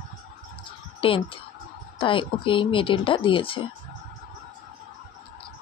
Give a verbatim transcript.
Tenth, তাই ওকে এই মেডেলটা দিয়েছে।